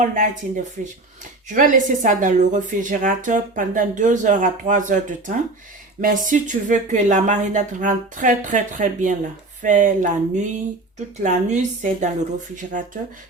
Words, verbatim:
all night in the fridge. Je vais laisser ça dans le réfrigérateur pendant deux heures à trois heures de temps. Mais si tu veux que la marinade rentre très très très bien là, fais la nuit, toute la nuit, c'est dans le réfrigérateur.